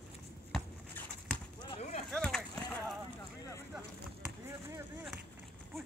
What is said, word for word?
De una, jala, güey. Pide, pide, pide. Uy.